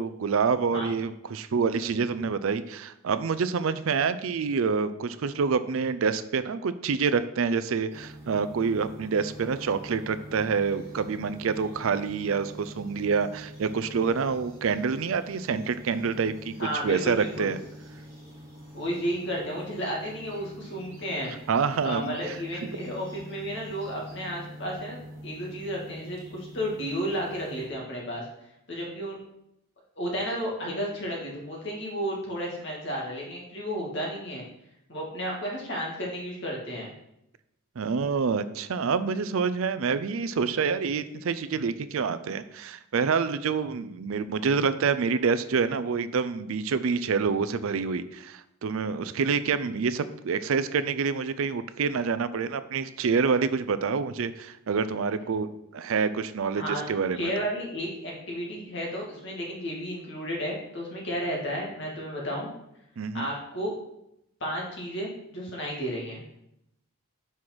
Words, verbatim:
तो गुलाब और हाँ। ये खुशबू वाली चीजें तुमने बताई। अब मुझे समझ में आया कि कुछ कुछ लोग अपने डेस्क पे ना कुछ चीजें रखते हैं, जैसे अ, कोई अपनी डेस्क पे ना चॉकलेट रखता है, कभी मन किया तो वो खा ली या उसको सूंघ लिया। या कुछ लोग है ना वो कैंडल नहीं आती सेंटेड कैंडल टाइप की, कुछ हाँ वैसा बिल्कुल रखते बिल्कुल। हैं। वो यही करते हैं, वो चिल्लाते नहीं है, वो उसको सूंघते हैं। हाँ अ, हाँ। मतलब इवन ऑफिस में भी है ना, लोग अपने आसपास है ना एक दो चीजें रखते हैं, जैसे कुछ तो डिओ ला के रख लेते हैं अपने पास। तो जब भी उन होता है ना तो हल्का सा छिड़क देते हैं, बोलते हैं कि वो थोड़ा स्मेल से आ रहा है, लेकिन एक्चुअली वो होता नहीं है। वो अपने आप को है ना शांत करने की यूज करते हैं। ओह अच्छा, अब मुझे समझ में आया। मैं भी यही सोच रहा यार, ये इतनी सारी चीजें लेके क्यों आते हैं। बहरहाल जो मेरे मुझे तो लगता है मेरी डेस्क जो है ना वो एकदम बीचों बीच है लोगों से भरी हुई। तो मैं उसके लिए क्या, ये सब एक्सरसाइज करने के लिए मुझे कहीं उठ के ना जाना पड़े ना, अपनी चेयर वाली कुछ बताओ मुझे, अगर तुम्हारे को है कुछ नॉलेज हाँ, इसके बारे में चेयर तो। वाली एक एक्टिविटी है तो उसमें, लेकिन ये भी इंक्लूडेड है। तो उसमें क्या रहता है मैं तुम्हें बताऊं। हम्म। आपको पांच चीजें जो सुनाई दे रही हैं,